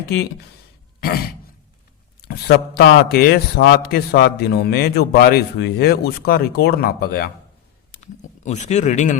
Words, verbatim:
कि सप्ताह के सात के सात दिनों में जो बारिश हुई है उसका रिकॉर्ड नापा गया, उसकी रीडिंग